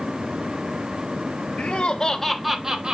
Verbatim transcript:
(no speech)